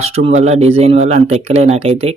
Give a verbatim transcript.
Costume వల్ల design వల్ల అంత ఎక్కలే నాకైతే.